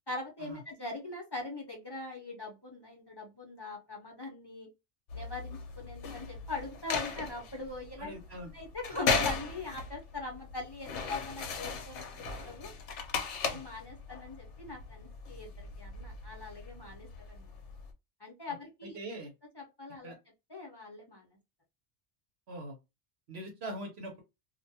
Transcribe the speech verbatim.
తర్వాత ఆహా! ఏమైనా జరిగినా సరే నీ దగ్గర ఈ డబ్బుందా? ఇంత డబ్బుందా? ఆ ప్రమాదాన్ని నివారించుకునేందుకు అని చెప్పి అడుగుతా ఉంటాను. అప్పుడు ఇలాంటి అడుగుతా ఉం ప్రశ్నయితే కొంతమంది ఆపేస్తారు. అమ్మ తల్లి ఎలాగో నాకు చేసుకోమని చెప్పావు. నేను మానేస్తానని చెప్పి నా ఫ్రెండ్స్‌కి ఇద్దరికి అన్నా. ఆళ్ళు అలాగే మానేసారనమాట. అంటే అయి ఎవరికి అయితే ఎలా చెప్పాలో ఇక్కడ అలా చెప్తే వాళ్ళే మానేస్తారు. ఓహో! నిరుత్సాహం వచ్చినప్పుడు